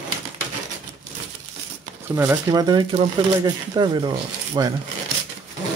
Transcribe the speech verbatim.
Con una lástima tener que romper la cajita, pero bueno.